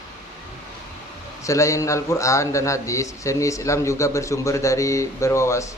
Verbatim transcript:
Selain Al-Quran dan hadis, seni Islam juga bersumber dari berwawas